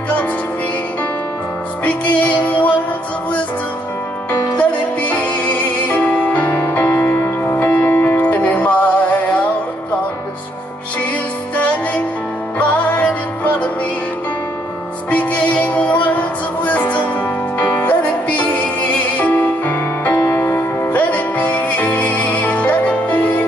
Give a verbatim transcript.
comes to me, speaking words of wisdom, let it be. And in my hour of darkness, she is standing right in front of me, speaking words of wisdom, let it be.